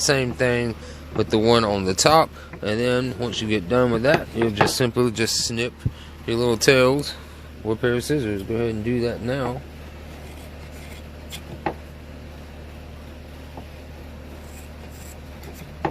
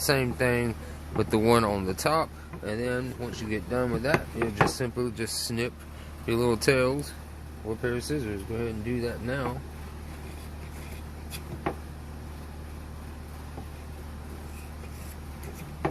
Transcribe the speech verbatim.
Same thing with the one on the top, and then once you get done with that, you'll just simply just snip your little tails with a pair of scissors. Go ahead and do that now.